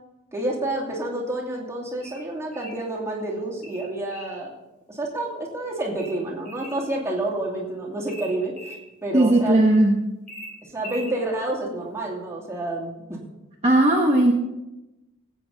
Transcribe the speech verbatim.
que ya estaba empezando otoño, entonces había una cantidad normal de luz y había, o sea, estaba, estaba decente el clima, ¿no? No, no hacía calor, obviamente, no, no es el Caribe, Sí, pero, o sí, sea, claro. o sea, veinte grados es normal, ¿no? O sea, Ah, vein